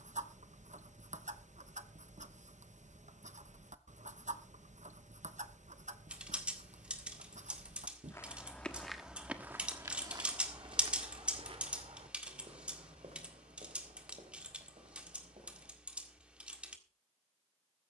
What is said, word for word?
(no speech)